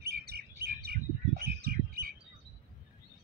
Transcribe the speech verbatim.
(no speech)